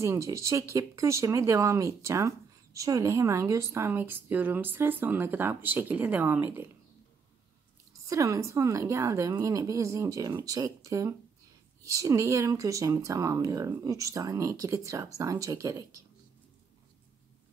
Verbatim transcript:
zincir çekip köşeme devam edeceğim. Şöyle hemen göstermek istiyorum. Sıra sonuna kadar bu şekilde devam edelim. Sıramın sonuna geldim. Yine bir zincirimi çektim. Şimdi yarım köşemi tamamlıyorum. üç tane ikili trabzan çekerek.